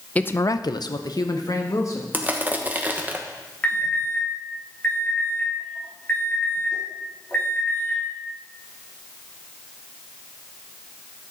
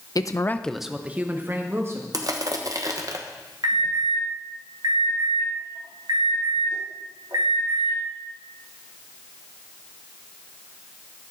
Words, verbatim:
It's miraculous what the human frame will survive.